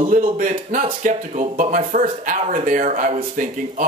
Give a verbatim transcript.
a little bit, not skeptical, but my first hour there I was thinking, oh,